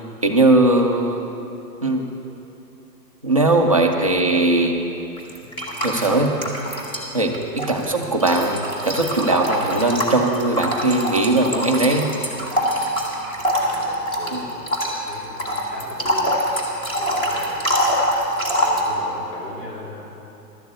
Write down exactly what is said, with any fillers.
Kiểu như ừm, nếu vậy thì thực sự ấy, thì cái cảm xúc của bạn, cảm xúc chủ đạo nào hiện lên trong người bạn khi nghĩ về một em đấy?